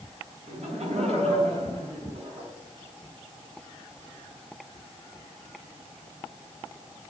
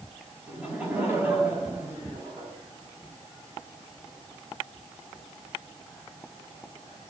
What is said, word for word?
(no speech)